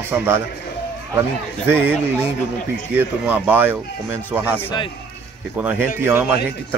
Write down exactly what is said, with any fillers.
sandália, para mim ver ele lindo num piqueto, numa baia, comendo sua ração. Porque quando a gente ama, a gente